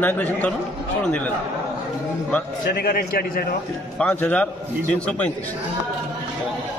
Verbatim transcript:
Inauguration करून सोडून दिलेलं। चने का रेट क्या डिसाइड हुआ? पाँच हजार तीन सौ पैंतीस।